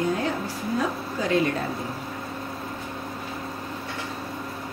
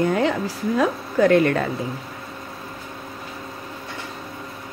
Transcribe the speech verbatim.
अब इसमें हम करेले डाल देंगे।